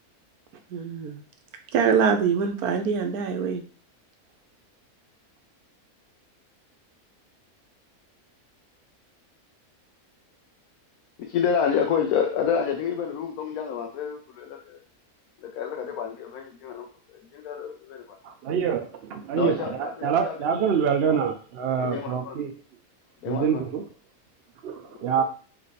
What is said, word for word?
Ừm, chắc là thì vẫn phải đi ăn đây ơi. Kida na ya ko ada ya tingi ben room tong jang ma fe la la ka la ka de ban ke ben ji ma no ji da ben ba ayo ayo ya la ya ko wel da na eh proxy ya